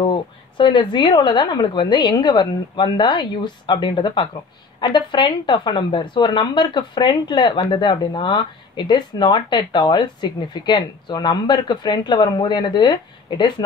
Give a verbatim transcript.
So இந்த ஜீரோவில் தான் நம்மளுக்கு வந்து எங்கே வந் வந்தால் யூஸ் அப்படின்றத பார்க்குறோம். At the front of a number, so ஒரு நம்பருக்கு ஃப்ரண்ட்டில் வந்தது அப்படின்னா it is not at all significant. So நம்பருக்கு ஃப்ரண்ட்டில் வரும்போது என்னது, இட் இஸ்